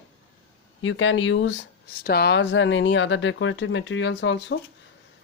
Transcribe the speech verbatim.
You can use stars and any other decorative materials also.